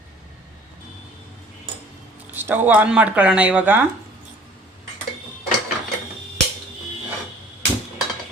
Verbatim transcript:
Stove on ಮಾಡ್ಕೊಳ್ಳೋಣ ಇವಾಗ.